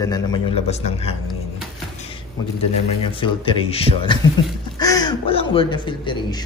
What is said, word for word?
na naman yung labas ng hangin. Maganda naman yung filtration. Walang word na filtration.